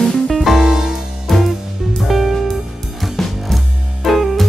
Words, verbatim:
(no speech)